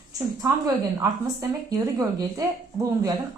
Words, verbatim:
Çünkü tam gölgenin artması demek yarı gölgede bulunduğu yerden